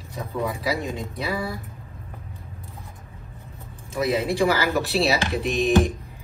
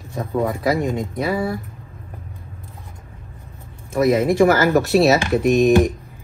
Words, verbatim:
Kita keluarkan unitnya. Oh ya, ini cuma unboxing ya, jadi